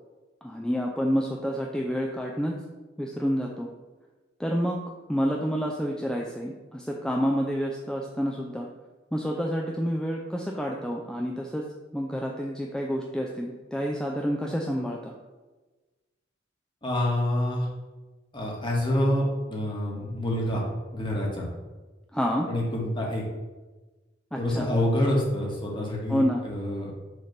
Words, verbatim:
आणि आपण मग स्वतःसाठी वेळ काढणंच विसरून जातो. तर मग मला तुम्हाला असं विचारायचं आहे, असं कामामध्ये व्यस्त असताना सुद्धा मग स्वतःसाठी तुम्ही वेळ कसं काढता हो? आणि तसंच मग घरातील जे काही गोष्टी असतील, त्याही साधारण कशा सांभाळता? अ, अ, ॲज अ अ, मुलगा घराचा हां. आणि एकुलता एक थोडंसं अच्छा. अवघड असतं स्वतःसाठी हो ना. अ